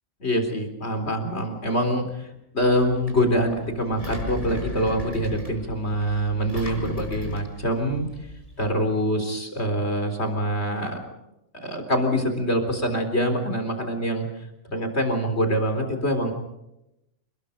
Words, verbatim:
Iya sih, paham paham paham. Emang, mmm, godaan ketika makan tuh apalagi kalau aku dihadapin sama menu yang berbagai macam, terus, eee, sama, eee, kamu bisa tinggal pesan aja makanan-makanan yang ternyata emang menggoda banget itu emang